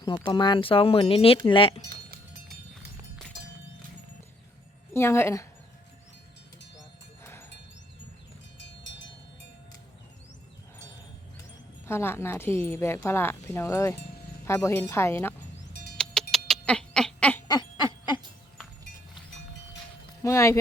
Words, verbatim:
งบประมาณสองหมื่นนิดๆนี่แหละยังเหรอนะพระละนาทีแบกพระละพี่น้องเอ้ยพายบ่เห็นไผ่เนาะเมื่อย